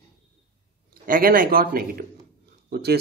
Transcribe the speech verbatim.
Again I got negative, which is